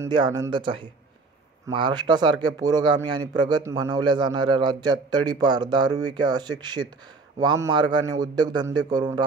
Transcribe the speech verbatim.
आनंदी आनंदच आहे. महाराष्ट्रासारख्या पुरोगामी आणि प्रगत म्हणवल्या जाणाऱ्या राज्यात तडीपार, दारूविक्या, अशिक्षित, वाम मार्गाने उद्योगधंदे करून